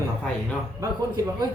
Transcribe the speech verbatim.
หน้าไฟเนาะบางคนคิดว่าเอ้ย